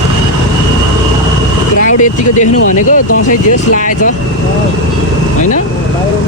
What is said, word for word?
Crowd यतिको देख्नु भनेको दसैँ जेस लागेछ होइन।